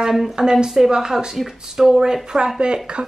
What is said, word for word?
Um, and then to say about how you could store it, prep it, cook